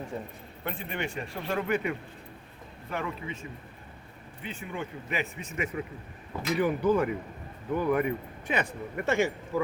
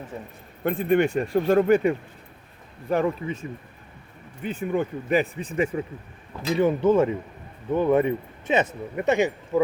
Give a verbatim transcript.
Конці, дивися, щоб заробити за років вісім, вісім років, десь, вісім-десять років, мільйон доларів, доларів, чесно, не так як